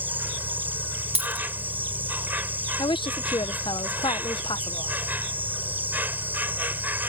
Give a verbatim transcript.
I wish to secure this fellow as quietly as possible.